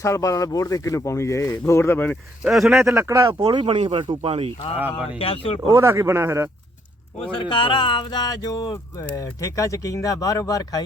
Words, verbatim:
ਸਾਲ ਬਾਅਦ ਬੋਰਡ ਤੇ ਕਿਨੂੰ ਪਾਉਣੀ ਜੇ ਬੋਰਡ ਦਾ ਬਣੀ ਸੁਣਿਆ ਇੱਥੇ ਲੱਕੜਾ ਪੋਲ ਵੀ ਬਣੀ ਪਰ ਟੂਪਾਂ ਵਾਲੀ ਕੈਪਸੂਲ ਉਹਦਾ ਕੀ ਬਣਾ ਫਿਰ ਉਹ ਸਰਕਾਰਾਂ ਆਪਦਾ ਜੋ ਠੇਕਾ ਚ ਕਹਿੰਦਾ ਬਾਹਰੋਂ ਬਾਹਰ ਖਾਈ